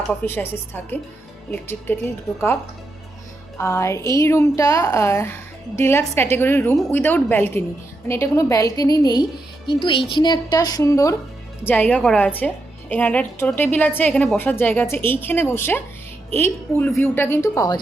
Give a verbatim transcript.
Coffee স্যাশেস থাকে, electric Kettle, দুটো cup. আর এই রুমটা ডিলাক্স ক্যাটাগরির রুম উইদাউট ব্যালকনি, মানে এটা কোনো ব্যালকনি নেই, কিন্তু এইখানে একটা সুন্দর জায়গা করা আছে, এখানে একটা ছোটো টেবিল আছে, এখানে বসার জায়গা আছে, এইখানে বসে এই পুল ভিউটা কিন্তু পাওয়া যায়।